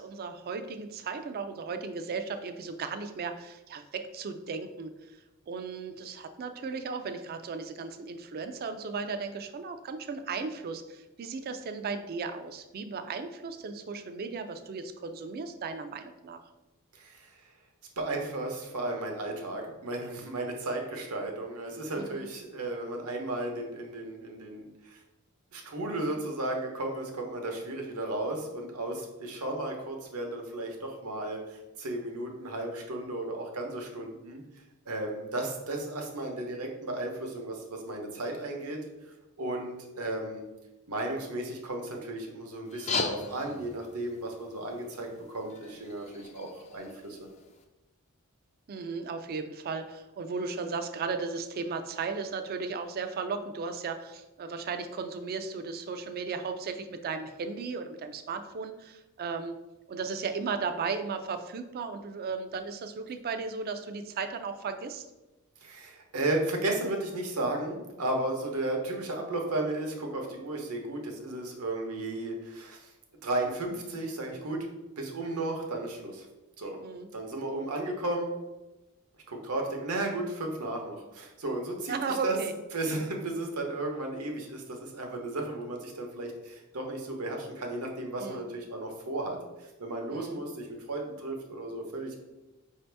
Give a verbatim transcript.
unserer heutigen Zeit und auch unserer heutigen Gesellschaft irgendwie so gar nicht mehr, ja, wegzudenken. Und das hat natürlich auch, wenn ich gerade so an diese ganzen Influencer und so weiter denke, schon auch ganz schön Einfluss. Wie sieht das denn bei dir aus? Wie beeinflusst denn Social Media, was du jetzt konsumierst, deiner Meinung nach? Es beeinflusst vor allem meinen Alltag, meine meine Zeitgestaltung. Es ist Mhm. natürlich, äh, wenn man einmal in den in den in den Strudel sozusagen gekommen ist, kommt man da schwierig wieder raus und aus „ich schaue mal kurz“, werden dann vielleicht doch mal zehn Minuten, halbe Stunde oder auch ganze Stunden. Ähm, das das erst mal in der direkten Beeinflussung, was was meine Zeit eingeht. Und, ähm, meinungsmäßig kommt's natürlich immer so 'n bisschen drauf an, je nachdem, was man so angezeigt bekommt, entstehen natürlich auch Einflüsse. Mhm, auf jeden Fall. Und wo du schon sagst, gerade dieses Thema Zeit ist natürlich auch sehr verlockend. Du hast ja äh, wahrscheinlich konsumierst du das Social Media hauptsächlich mit deinem Handy oder mit deinem Smartphone. Ähm, und das ist ja immer dabei, immer verfügbar. Und du, ähm, dann ist das wirklich bei dir so, dass du die Zeit dann auch vergisst? Äh, vergessen würde ich nicht sagen, aber so der typische Ablauf bei mir ist, ich gucke auf die Uhr, ich sehe, gut, jetzt ist es irgendwie dreiundfünfzig, sage ich: „Gut, bis um noch, dann ist Schluss.“ So, Mhm. dann sind wir oben angekommen. Ich gucke drauf, ich denke: „Na ja gut, fünf nach noch.“ So, und so zieht sich das, Okay. bis bis es dann irgendwann ewig ist. Das ist einfach 'ne Sache, wo man sich dann vielleicht doch nicht so beherrschen kann, je nachdem, was man Mhm. natürlich auch noch vorhat. Wenn man los Mhm. muss, sich mit Freunden trifft oder so, völlig